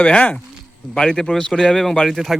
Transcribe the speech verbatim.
হ্যাঁ, বাড়িতে প্রবেশ করে যাবে এবং বাড়িতে থাকবে।